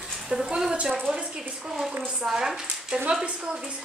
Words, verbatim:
та виконувача обов'язків військового комісара Тернопільського військового